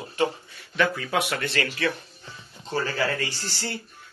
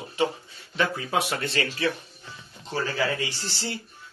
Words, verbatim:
Da qui posso ad esempio collegare dei C C